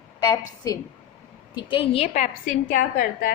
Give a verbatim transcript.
Pepsin, ठीक है। ये पेप्सिन क्या करता